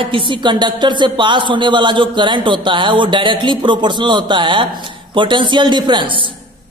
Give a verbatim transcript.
किसी कंडक्टर से पास होने वाला जो करंट होता है वो डायरेक्टली प्रोपोर्शनल होता है पोटेंशियल डिफरेंस